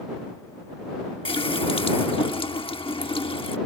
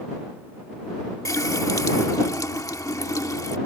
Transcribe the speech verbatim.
(no speech)